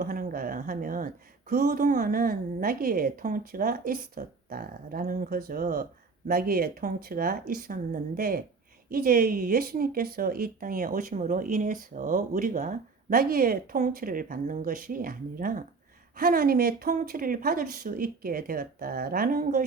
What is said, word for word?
하는가 하면 그동안은 마귀의 통치가 있었다라는 거죠. 마귀의 통치가 있었는데 이제 예수님께서 이 땅에 오심으로 인해서 우리가 마귀의 통치를 받는 것이 아니라 하나님의 통치를 받을 수 있게 되었다라는 것이